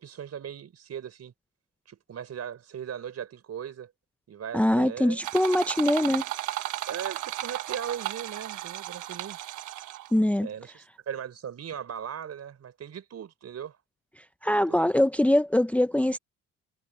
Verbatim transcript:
principalmente também cedo, assim. Tipo, começa já seis da noite, já tem coisa. E vai Ah, até. entendi. Tipo uma matinê, né? É, tipo um happy hourzinho, né? Entendeu? Tranquilinho. Né. É, não sei se você prefere mais um sambinha, uma balada, né? Mas tem de tudo, entendeu? Ah, eu go eu queria eu queria conhecer